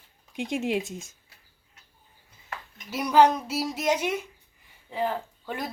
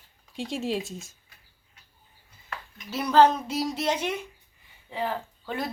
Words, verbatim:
কি কি দিয়েছিস? ডিম ভাঙ ডিম দিয়েছি, হলুদ